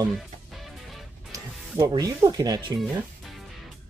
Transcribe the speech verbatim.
Um, what were you looking at, Junior?